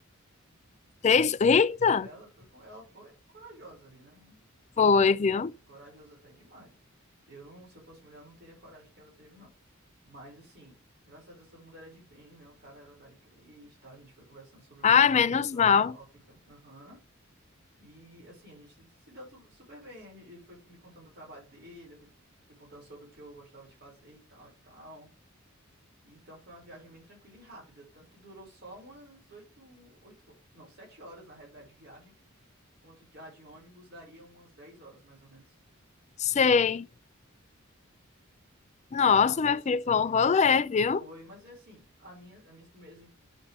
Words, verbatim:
Três? Eita! Ela foi, com- ela foi corajosa ali, né? Foi, viu? Corajosa até demais. Eu, não- se eu fosse mulher, eu não teria a coragem que ela teve, não. Mas, assim, graças a Deus, essa mulher é de bem, né? O cara era da igreja, tá? A gente foi conversando sobre Ai, religião menos mal. filosófica. Aham. E, assim, a gente se deu tudo super bem. Ele foi me contando do trabalho dele, eu fui fui contando sobre o que eu gostava de fazer e tal e tal. Então foi uma viagem bem tranquila e rápida, tanto que durou só umas oito, oito, não, sete horas na realidade de viagem, enquanto já de ônibus daria umas dez horas mais ou menos. Sei. Nossa, minha filha, foi um rolê, viu? Foi, mas é assim, a minha, as minhas primeiras